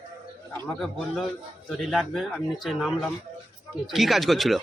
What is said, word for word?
আমাকে বললো দড়ি লাগবে, আমি নিচে নামলাম। কি কাজ করছিল?